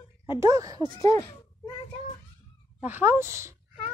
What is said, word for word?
A dog? What's there? A house?